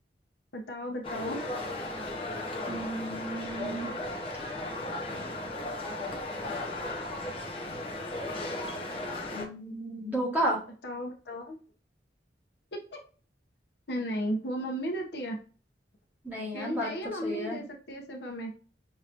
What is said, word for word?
बताओ बताओ। धोखा। बताओ बताओ। नहीं, वो मम्मी देती है। नहीं यार, हिंट है बात ये, तो सही मम्मी ही है। दे सकती है सिर्फ हमें।